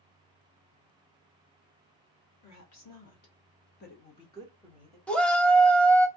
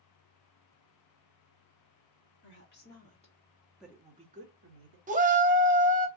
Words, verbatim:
Perhaps not, but it will be good for me.